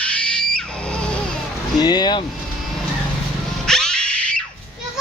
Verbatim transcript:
เยี่ยม